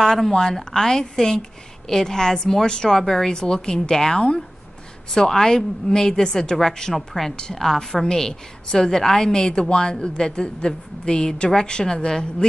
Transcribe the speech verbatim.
Bottom one, I think it has more strawberries looking down. So I made this a directional print uh, for me, so that I made the one that the, the, the direction of the leaf